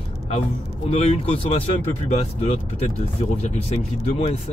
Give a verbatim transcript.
on aurait eu une consommation un peu plus basse, de l'autre peut-être de zéro virgule cinq litres de moins.